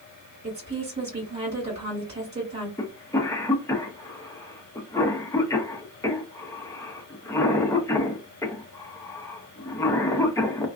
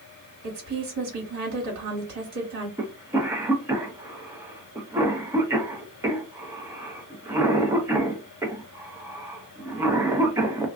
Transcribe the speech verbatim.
Its peace must be planted upon the tested foundation.